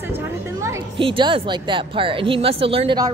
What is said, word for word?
Jonathan likes. He does like that part, and he must have learned it already.